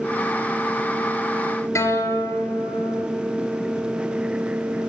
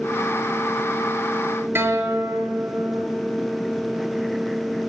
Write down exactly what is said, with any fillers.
(no speech)